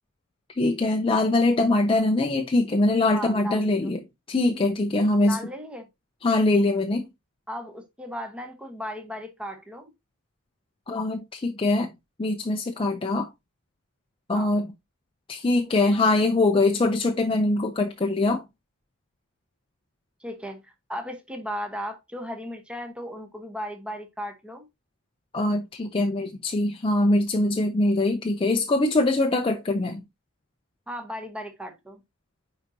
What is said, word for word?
ठीक है, लाल वाले टमाटर है ना ये, ठीक है, मैंने लाल हाँ टमाटर लाल ले ले लो। लिए। ठीक है ठीक है, हाँ मैं लाल इसमें। ले लिए। हाँ ले लिए मैंने। अब उसके बाद ना इनको बारीक बारीक काट लो। और ठीक है, बीच में से काटा। हाँ। और ठीक है, हाँ ये हो गए छोटे छोटे, मैंने इनको कट कर लिया। ठीक है। अब इसके बाद आप जो हरी मिर्चा है तो उनको भी बारीक बारीक काट लो। और ठीक है, मिर्ची, हाँ मिर्ची मुझे मिल गई, ठीक है, इसको भी छोटा छोटा कट करना है। हाँ बारीक बारीक काट लो।